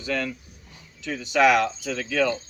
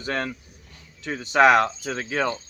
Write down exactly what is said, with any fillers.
in to the south, to the gilt.